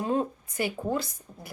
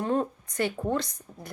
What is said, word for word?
Тому цей курс